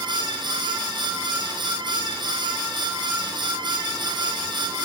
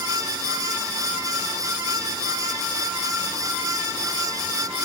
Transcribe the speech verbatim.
(no speech)